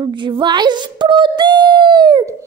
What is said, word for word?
Device exploded!